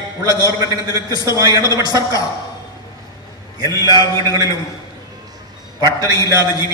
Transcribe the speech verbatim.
ഉള്ള ഗവൺമെന്റിൽ നിന്ന് വ്യത്യസ്തമായി ഇടതുപക്ഷ സർക്കാർ എല്ലാ വീടുകളിലും പട്ടിണിയില്ലാതെ ജീവിക്കും.